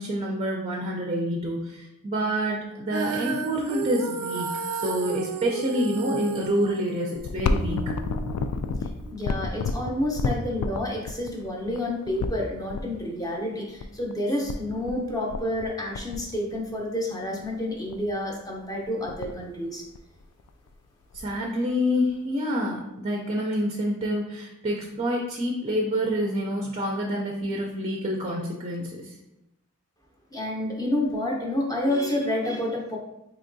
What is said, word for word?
Question number one hundred eighty-two. But the enforcement is weak. So, especially, you know, in rural areas, it's very weak. Yeah, it's almost like the law exists only on paper, not in reality. So there is no proper actions taken for this harassment in India as compared to other countries. Sadly, yeah, the economic incentive to exploit cheap labor is, you know, stronger than the fear of legal consequences. And you know what? You know, I also read about a